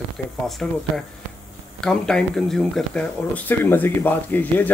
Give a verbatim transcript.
सकते हैं, फास्टर होता है, कम टाइम कंज्यूम करता है, और उससे भी मज़े की बात कि ये